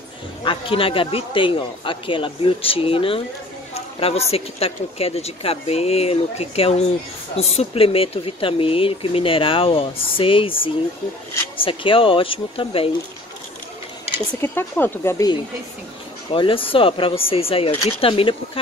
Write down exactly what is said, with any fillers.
Aqui na Gabi tem, ó, aquela biotina, para você que tá com queda de cabelo, que quer um, um suplemento vitamínico e mineral, ó, seis, zinco. Isso aqui é ótimo também. Esse aqui tá quanto, Gabi? trinta e cinco. Olha só, para vocês aí, ó, vitamina pro cabelo.